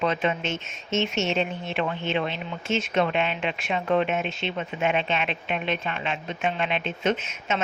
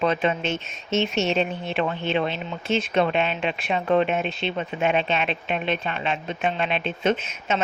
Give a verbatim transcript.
పోతుంది. ఈ serial hero heroine Mukesh Gowda and రక్షా గౌడ, రిషి వసుధార క్యారెక్టర్లో చాలా అద్భుతంగా నటిస్తూ తమ